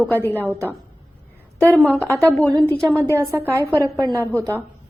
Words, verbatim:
धोका दिला होता. तर मग आता बोलून तिच्यामध्ये असा काय फरक पडणार होता?